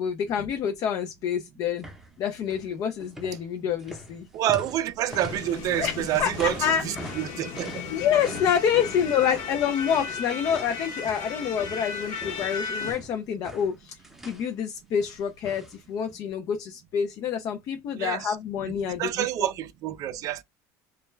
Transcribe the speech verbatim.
But if they can build hotel in space, then definitely what is there in the middle of the sea? Well, even the person that built the hotel in space has he gone to visit the hotel? Yes, now there is, you know, like Elon Musk. Now, you know, I think, uh, I don't know what, but I went through, but I was- read something that, oh, he built this space rocket. If you want to, you know, go to space, you know, there's some people that Yes. have money It's and they actually just, work in progress. Yes.